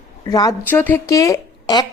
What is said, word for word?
রাজ্য থেকে এক